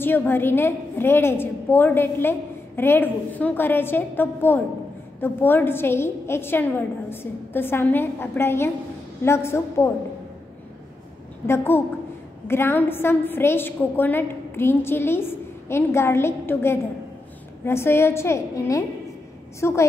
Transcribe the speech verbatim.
ચમચીઓ ભરીને રેડે છે। પોર્ડ એટલે રેડવું। શું કરે છે તો પોર્ડ, તો પોર્ડ છે એ એક્શન વર્ડ આવશે। તો સામે આપણે અહીંયા લખશું પોર્ડ। The Cook ground sum fresh coconut, green chillies and garlic together. રસોઈયો છે એને શું કહે